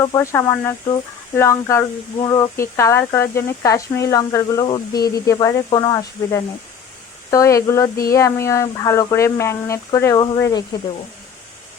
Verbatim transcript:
ওপর সামান্য একটু লঙ্কার গুঁড়োকে কালার করার জন্য কাশ্মীরি লঙ্কারগুলো দিয়ে দিতে পারে, কোনো অসুবিধা নেই। তো এগুলো দিয়ে আমি ভালো করে ম্যারিনেট করে ওভাবে রেখে দেবো।